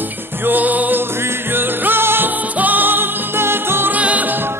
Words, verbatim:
یاری رفتن نداره